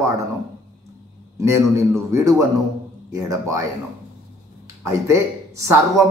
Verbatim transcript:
వాడను, నేను నిన్ను విడువను, ఎడబాయను. అయితే సర్వం